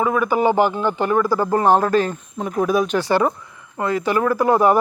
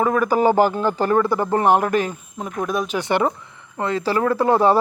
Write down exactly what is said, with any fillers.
మూడు విడతల్లో భాగంగా తొలి విడత డబ్బులను ఆల్రెడీ మనకు విడుదల చేశారు. ఈ తొలి విడతలో దాదాపు